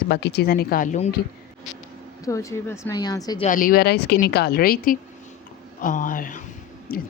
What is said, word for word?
तो बाकी चीज़ें निकाल लूँगी। तो जी बस मैं यहाँ से जाली वगैरह इसकी निकाल रही थी और